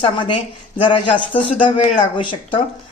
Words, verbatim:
त्यामध्ये जरा जास्त सुद्धा वेळ लागू शकतो.